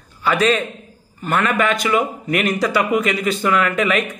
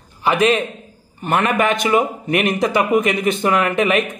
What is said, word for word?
అదే మన బ్యాచ్లో నేను ఇంత తక్కువకి ఎందుకు ఇస్తున్నానంటే లైక్